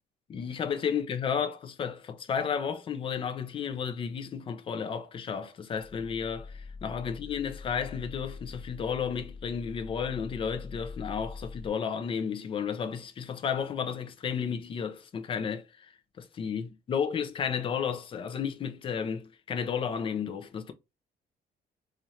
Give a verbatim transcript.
Ich habe jetzt eben gehört, dass vor, vor zwei, drei Wochen wurde in Argentinien wurde die Visumkontrolle abgeschafft. Das heißt, wenn wir nach Argentinien jetzt reisen, wir dürfen so viel Dollar mitbringen, wie wir wollen, und die Leute dürfen auch so viel Dollar annehmen, wie sie wollen. Das war bis, bis vor zwei Wochen war das extrem limitiert, dass man keine, dass die Locals keine Dollars, also nicht mit, ähm, keine Dollar annehmen durften. Das